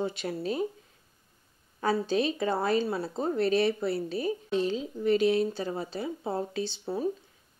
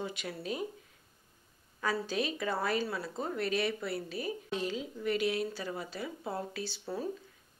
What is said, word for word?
వచ్చండి. అంతే, ఇక్కడ ఆయిల్ మనకు వేడి అయిపోయింది. ఆయిల్ వేడి అయిన తర్వాత పావు టీ స్పూన్